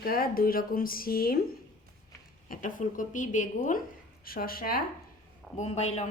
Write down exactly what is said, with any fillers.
দুই রকম সিম, একটা ফুলকপি, বেগুন, শসা, বোম্বাই লঙ্কা।